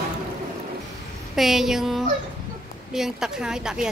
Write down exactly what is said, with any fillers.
về nhưng riêng tặc hai đã biệt